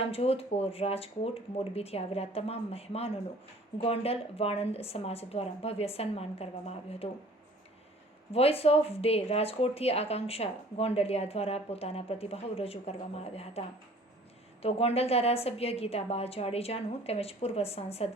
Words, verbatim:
જોધપુર, રાજકોટ, મોરબીથી આવેલા તમામ મહેમાનોનું ગોંડલ વાણંદ સમાજ દ્વારા ભવ્ય સન્માન કરવામાં આવ્યું હતું. વોઇસ ઓફ ડે રાજકોટથી આકાંક્ષા ગોંડલિયા દ્વારા પોતાના પ્રતિભાવ રજૂ કરવામાં આવ્યા હતા. તો ગોંડલ ધારાસભ્ય ગીતાબા જાડેજાનું તેમજ પૂર્વ સાંસદ